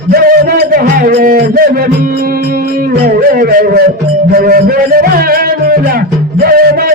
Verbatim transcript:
जगत हरे जगनी जय जय जय बोल राम जय